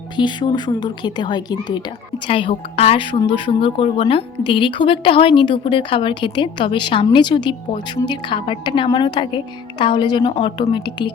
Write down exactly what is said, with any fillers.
ভীষণ সুন্দর খেতে হয় কিন্তু এটা। যাই হোক, আর সুন্দর সুন্দর করব না, দেরি খুব একটা হয়নি দুপুরের খাবার খেতে। তবে সামনে যদি পছন্দের খাবারটা নামানো থাকে তাহলে যেন অটোমেটিকলি